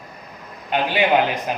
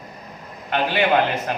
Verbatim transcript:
अगले वाले समय